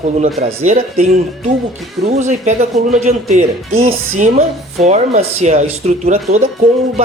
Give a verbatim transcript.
coluna traseira, tem um tubo que cruza e pega a coluna dianteira. E em cima forma-se a estrutura toda com o